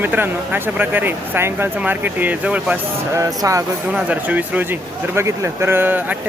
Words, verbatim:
मित्रांनो, अशा प्रकारे सायंकाळचं मार्केट हे जवळपास सहा ऑगस्ट दोन हजार चोवीस रोजी जर बघितलं तर अठ्ठ्याण्णव